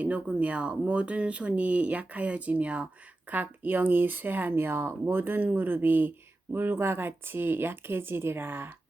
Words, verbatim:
녹으며 모든 손이 약하여지며 각 영이 쇠하며 모든 무릎이 물과 같이 약해지리라.